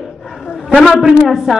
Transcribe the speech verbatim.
Come al primer assalto.